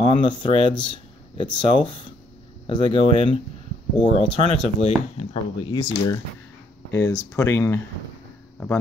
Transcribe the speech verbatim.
on the threads itself as they go in, or alternatively, and probably easier, is putting